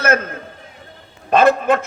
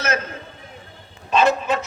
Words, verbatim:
Bharatvarsha